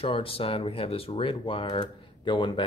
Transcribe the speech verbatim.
charge side, we have this red wire going back